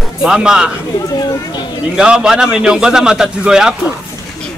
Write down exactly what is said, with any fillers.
Mama, ingawa Bwana ameniongoza matatizo yako,